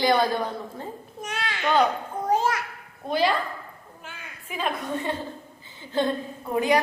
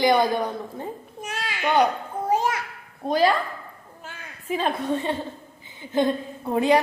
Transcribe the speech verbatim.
લેવા જવાનું નહીં તો કોયા કોયા સીના કોયા ઘોડિયા